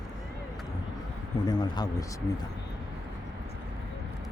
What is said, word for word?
운행을 하고 있습니다.